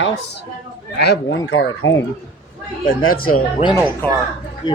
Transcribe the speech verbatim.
house. I have one car at home, and that's a rental car.